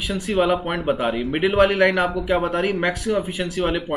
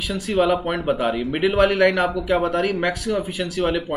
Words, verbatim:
Efficiency वाला point बता रही है। मिडिल वाली लाइन आपको क्या बता रही है, मैक्सिमम एफिशिएंसी वाले पॉइंट